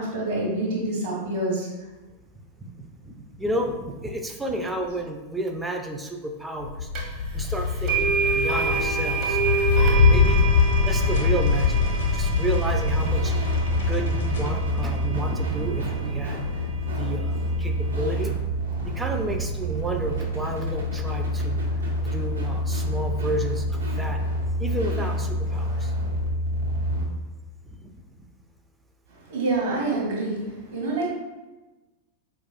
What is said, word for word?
after the ability disappears. You know, it- it's funny how when we imagine superpowers, we start thinking beyond ourselves. Maybe that's the real magic, just realizing how much good we want, uh, we want to do if we had the uh, capability. It kind of makes me wonder why we don't try to do uh, small versions of that, even without superpowers. Yeah, I agree. You know, like